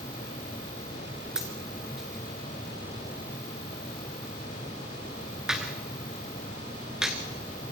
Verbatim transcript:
(no speech)